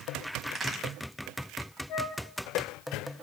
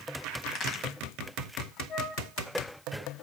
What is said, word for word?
(no speech)